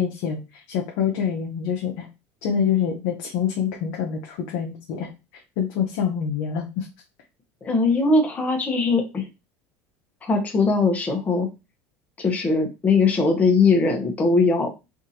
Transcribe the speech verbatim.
那些小 project 一样，就是真的就是在勤勤恳恳的出专辑，跟做项目一样。嗯，因为他就是他出道的时候，就是那个时候的艺人都要